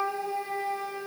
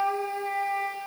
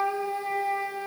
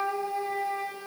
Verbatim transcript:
(no speech)